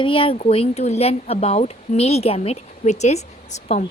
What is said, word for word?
We are going to learn about male gamete, which is sperm.